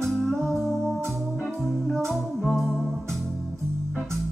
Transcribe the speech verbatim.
alone no more.